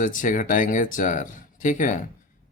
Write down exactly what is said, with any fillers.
छः घटाएंगे चार, ठीक है।